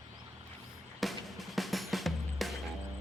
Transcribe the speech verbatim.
(no speech)